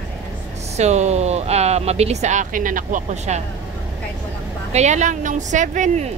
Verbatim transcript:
So, uh, mabilis sa akin na nakuha ko siya. Kahit walang bahay. Kaya lang, nung seven